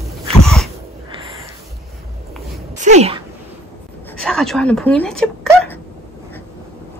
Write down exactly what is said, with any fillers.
Saya, saya kacuan pungin aja bukan?